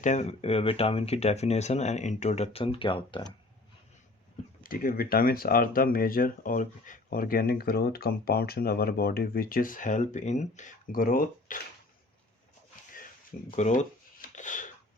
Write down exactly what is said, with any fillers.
Vitamin की definition and introduction क्या होता है। ठीक है, विटामिन आर द मेजर और organic growth compounds in our body which is help in growth growth